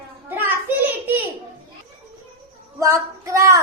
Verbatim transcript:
Gracility. Vakra.